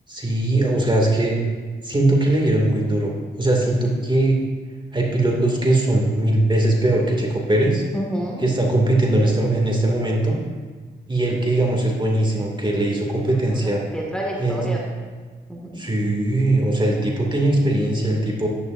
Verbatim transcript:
Sí, o sea, es que siento que le dieron muy duro. O sea, siento que hay pilotos que son mil veces peor que Checo Pérez, que Ujú. están compitiendo en este, en este momento, y el que, digamos, es buenísimo, que le hizo Hombre, competencia qué en, trayectoria. Ujú. sí, o sea, el tipo tiene experiencia, el tipo